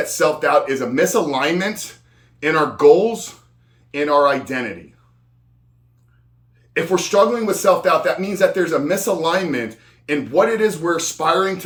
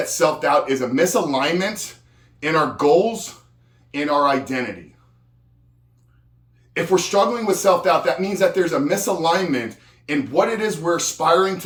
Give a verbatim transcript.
Self-doubt is a misalignment in our goals, in our identity. If we're struggling with self-doubt, that means that there's a misalignment in what it is we're aspiring to